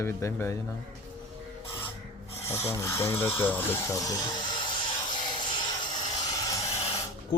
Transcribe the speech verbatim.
ਇਦਾਂ ਹੀ ਬਹਿ ਜਾਣਾ ਆਪਾਂ ਇਦਾਂ ਹੀ ਦਾ ਚਾਹ ਦੇ ਚਾਹ